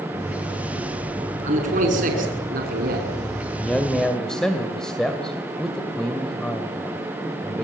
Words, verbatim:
On the twenty-sixth, nothing yet. The young man descended the steps with the queen behind him.